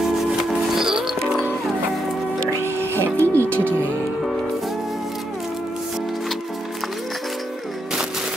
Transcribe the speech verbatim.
They're heavy today.